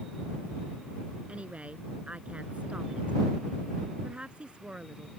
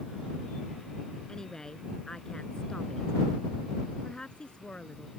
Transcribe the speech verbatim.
Anyway, I can't stop it. Perhaps he swore a little.